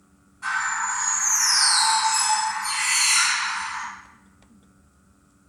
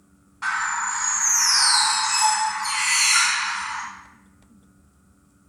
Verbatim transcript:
(no speech)